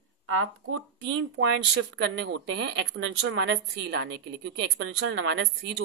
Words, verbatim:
आपको तीन point shift करने होते हैं एक्सपोनेंशियल माइनस थ्री लाने के लिए, क्योंकि एक्सपोनेंशियल माइनस थ्री जो